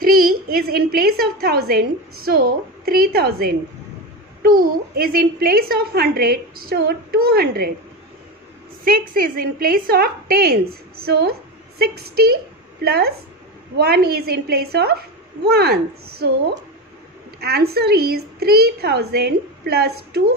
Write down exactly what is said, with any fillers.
three is in place of one thousand, so three thousand. two is in place of one hundred, so two hundred. six is in place of tens, so sixty plus one is in place of one. So answer is three thousand plus two